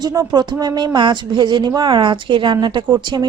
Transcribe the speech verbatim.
জন্য প্রথমে আমি মাছ ভেজে নিব। আর আজকে রান্নাটা করছি আমি